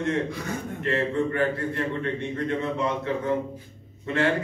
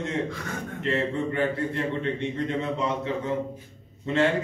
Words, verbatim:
कोई प्रैक्टिस या कोई टेक्निक में जब मैं बात करता हूँ